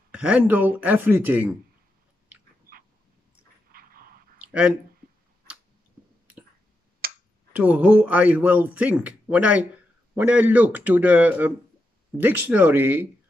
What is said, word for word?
handle everything. And to who I will think. When I when I look to the uh, dictionary